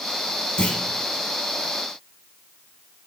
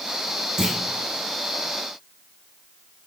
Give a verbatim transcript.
(no speech)